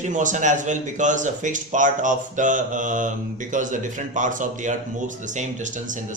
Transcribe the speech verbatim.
motion as well, because a fixed part of the um, because the different parts of the earth moves the same distance in the